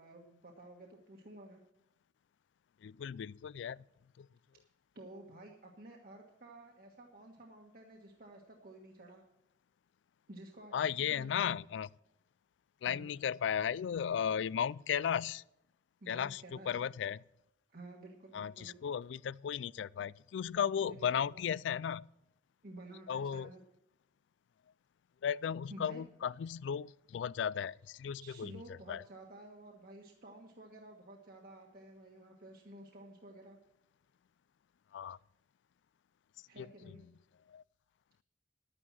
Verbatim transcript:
पता हो गया तो पूछूंगा मैं। बिल्कुल बिल्कुल यार, तुम तो पूछो। तो भाई अपने अर्थ का ऐसा कौन सा माउंटेन है जिस पर आज तक कोई नहीं चढ़ा, जिसको आज हाँ तक ये किसी है ने ना, क्लाइम नहीं हाँ कर पाया भाई वो, अ, ये माउंट कैलाश। माउंट कैलाश जो कैलाश। पर्वत है, हाँ बिल्कुल अ, बिल्कुल जिसको बिल्कुल। अभी तक कोई नहीं चढ़ पाया क्योंकि उसका वो नहीं चढ़ बनावटी पाया। ऐसा है ना। उसका बनावट वो ऐसा है वो। पूरा एकदम, उसका वो भाई काफी स्लो बहुत ज्यादा है, इसलिए उस पे कोई नहीं स्लो चढ़ बहुत पाया। ज्यादा है, और भाई स्टॉर्म्स वगैरह बहुत ज्यादा आते हैं भाई वहाँ पे, स्नो स्टॉर्म्स वगैरह। हाँ, इसलिए है कि कोई नहीं। नहीं चढ़ पाया।